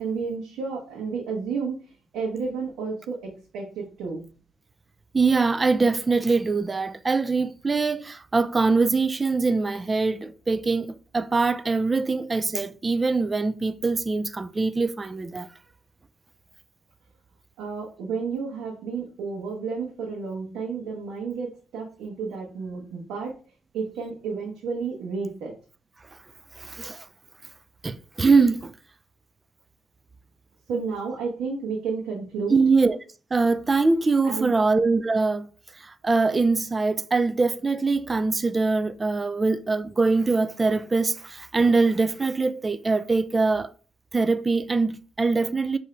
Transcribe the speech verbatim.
and we ensure and we assume everyone also expect it too. Yeah, I definitely do that. I'll replay our conversations in my head, picking apart everything I said, even when people seems completely fine with that. Uh, when you have been overwhelmed for a long time, the mind gets stuck into that mode, but it can eventually reset. So now I think we can conclude. Yes, uh, thank you for And all the uh, insights. I'll definitely consider uh, will, uh, going to a therapist, and I'll definitely ta- uh, take a therapy, and I'll definitely